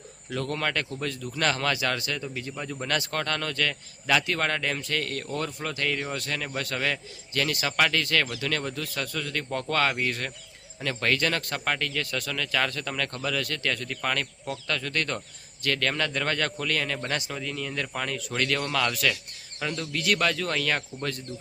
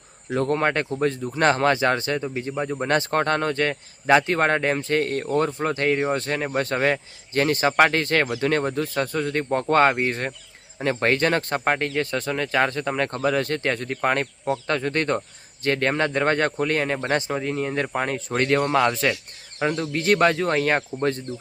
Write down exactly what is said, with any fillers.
લોકો માટે ખૂબ જ દુઃખના સમાચાર છે। તો બીજી બાજુ બનાસકાંઠાનો જે દાંતીવાડા ડેમ છે એ ઓવરફ્લો થઈ રહ્યો છે અને બસ હવે જેની સપાટી છે વધુને વધુ છસો સુધી પહોંચવા આવી છે અને ભયજનક સપાટી જે છસો ને ચાર છે તમને ખબર હશે ત્યાં સુધી પાણી પહોંચતા સુધી તો જે ડેમના દરવાજા ખોલી અને બનાસ નદીની અંદર પાણી છોડી દેવામાં આવશે। પરંતુ બીજી બાજુ અહીંયા ખૂબ જ